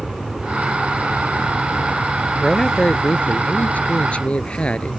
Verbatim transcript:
Read out very briefly any experience you may have had in